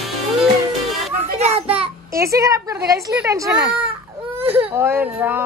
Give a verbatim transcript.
AC खराब कर देगा इसलिए टेंशन है। और